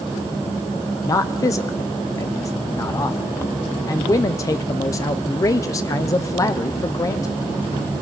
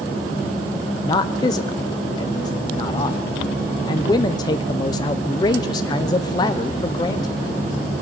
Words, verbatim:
Not physically, at least not often. And women take the most outrageous kinds of flattery for granted.